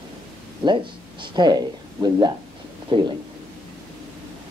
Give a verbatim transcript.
Let's stay with that feeling.